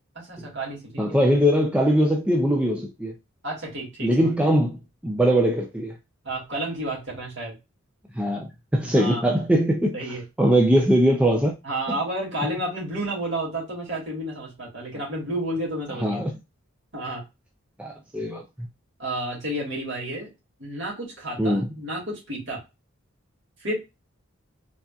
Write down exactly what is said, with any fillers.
अच्छा अच्छा, काली सी, हाँ, ठीक है। थोड़ा हिंट दे रहा हूँ, काली भी हो सकती है, ब्लू भी हो सकती है, अच्छा ठीक ठीक, लेकिन समझ गया। काम बड़े बड़े करती है। आप कलम की बात कर रहे हैं शायद। हाँ सही हाँ बात है। सही है। और मैं गेस दे दिया थोड़ा सा। हाँ, आप अगर काले में आपने ब्लू ना बोला होता तो मैं शायद फिर भी ना समझ पाता, लेकिन आपने ब्लू बोल दिया तो मैं समझ गया। हाँ हाँ। हाँ सही बात है। अ, चलिए अब मेरी बारी है। ना कुछ खाता, हम्म। ना कुछ पीता, फिर